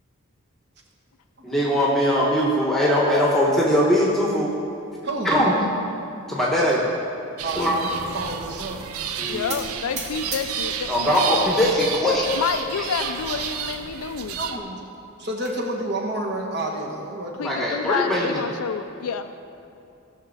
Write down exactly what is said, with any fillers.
Nigga want me on mute, fool. Ain't no, ain't no folks tell me on me too, fool. Who? To my daddy. Yeah, they keep that shit. Oh, God, I'll keep that shit quick. Mike, you gotta do it, even let me do it. So just tell me what to do. I'm on her right now. Like, three minutes. Yeah.